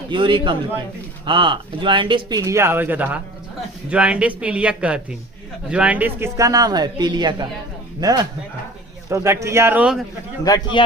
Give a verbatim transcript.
यूरिकम हाँ ज्वाइंटिस पीलिया हवे गधा ज्वाइंटिस पीलिया कहती ज्वाइंटिस किसका नाम है पीलिया का ना तो गठिया रोग गठिया